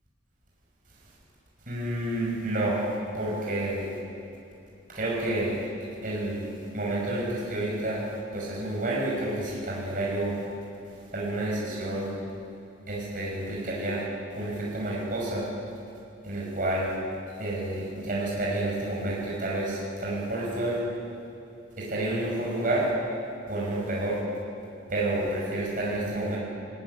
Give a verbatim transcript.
Mm, no, porque creo que el momento en el que estoy ahorita pues es muy bueno y creo que si cambiara yo alguna decisión, este, implicaría un efecto mariposa en el cual eh, ya no estaría en este momento y tal vez, a lo mejor estoy- estaría en un mejor lugar o en uno peor, pero prefiero estar en este momento.